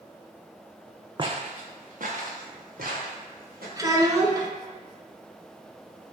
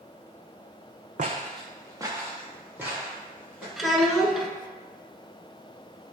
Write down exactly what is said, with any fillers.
Kamu